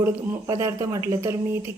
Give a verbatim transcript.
गोड पदार्थ म्हटलं तर मी इथे